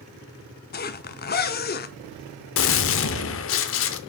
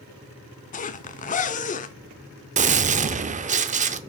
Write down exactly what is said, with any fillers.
(no speech)